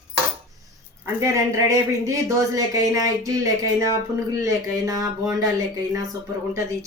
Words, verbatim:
అంతే రెండు రెడీ అయిపోయింది. దోశ లేకైనా, ఇడ్లీ లేకైనా, పునుగులు లేకైనా, బోండా లేకైనా సూపర్గా ఉంటుంది.